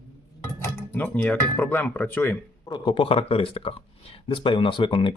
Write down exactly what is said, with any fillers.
Ну, ніяких проблем, працює. Коротко по характеристиках. Дисплей у нас виконаний